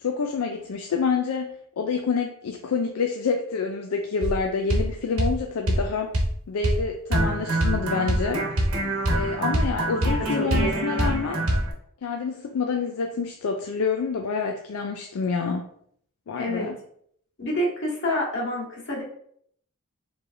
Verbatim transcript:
Çok hoşuma gitmişti. Bence o da ikonik ikonikleşecektir önümüzdeki yıllarda. Yeni bir film olunca tabii daha değeri tam anlaşılmadı bence. Eee, ama ya uzun film olmasına rağmen kendini sıkmadan izletmişti hatırlıyorum da bayağı etkilenmiştim ya. Vay be. Evet. Bir de kısa, aman kısa